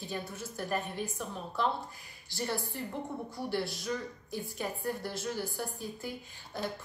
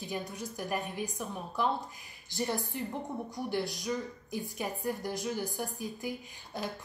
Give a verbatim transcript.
qui viennent tout juste d'arriver sur mon compte. J'ai reçu beaucoup, beaucoup de jeux éducatifs, de jeux de société euh,